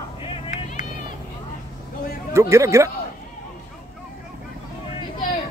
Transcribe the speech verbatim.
Go, get up, get up.